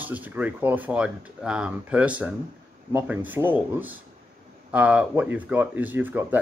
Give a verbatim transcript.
master's degree qualified um, person mopping floors, uh, what you've got is you've got that